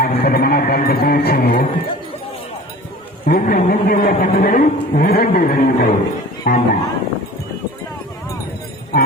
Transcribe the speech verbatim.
Kemenangan berhasil. Yang menjual pasukan இரண்டு ரன்கள். ஆமா